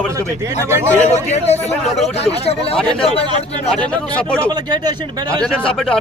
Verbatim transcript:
support